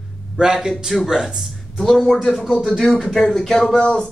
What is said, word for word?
Rack it two breaths. It's a little more difficult to do compared to the kettlebells.